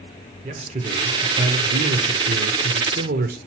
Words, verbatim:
Yesterday, a planet Venus appeared with a similar